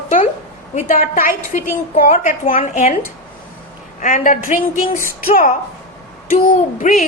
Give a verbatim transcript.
with a tight fitting cork at one end and a drinking straw to breathe